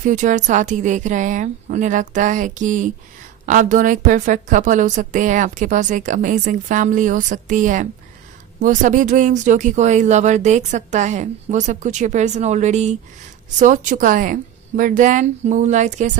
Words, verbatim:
Future साथी देख रहे हैं, उन्हें लगता है कि आप दोनों एक परफेक्ट कपल हो सकते हैं, आपके पास एक अमेजिंग फैमिली हो सकती है। वो सभी ड्रीम्स जो कि कोई लवर देख सकता है, वो सब कुछ ये पर्सन ऑलरेडी सोच चुका है। बट देन मूनलाइट के